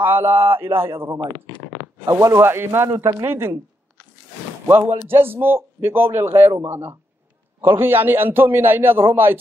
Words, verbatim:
تعالى إلهي الرميت أولها إيمان تقليد وهو الجزم بقول الغير معناه كل يعني أن تؤمن إن الرميت